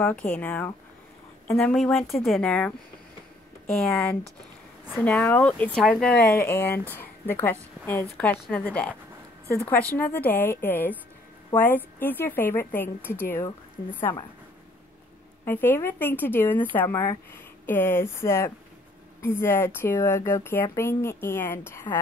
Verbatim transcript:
volcano. And then we went to dinner. And so now it's time to go ahead and the question is question of the day. So the question of the day is, what is, is your favorite thing to do in the summer? My favorite thing to do in the summer is uh, is uh, to uh, go camping and uh,